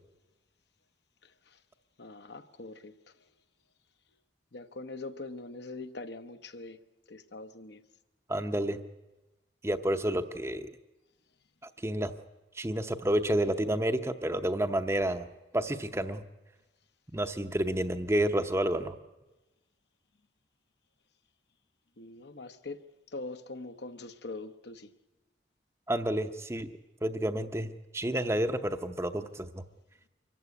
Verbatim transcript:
Ajá, correcto. Ya con eso pues no necesitaría mucho de, de Estados Unidos. Ándale. Ya por eso lo que aquí en la China se aprovecha de Latinoamérica, pero de una manera pacífica, ¿no? No así interviniendo en guerras o algo, ¿no? No más que todos como con sus productos y Ándale, sí, prácticamente China es la guerra, pero con productos, ¿no?